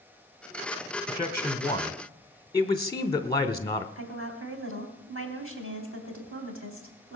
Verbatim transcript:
Objection one. It would seem that light is not I go out very little. My notion is that the diplomatist